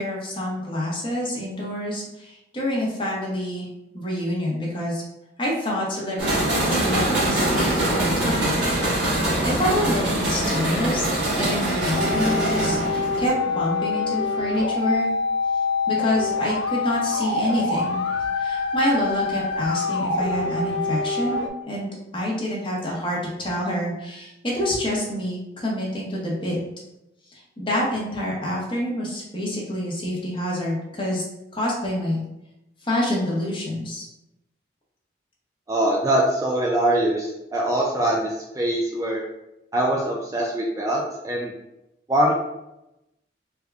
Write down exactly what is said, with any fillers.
pair of sunglasses indoors during a family reunion because I thought celebrity photos made for time. I followed the stairs and my nose kept bumping into furniture because I could not see anything. My Lola kept asking if I had an infection, and I didn't have the heart to tell her. It was just me committing to the bit. That entire afternoon was basically a safety hazard because caused by my fashion delusions. Oh, that's so hilarious. I also had this phase where I was obsessed with belts, and one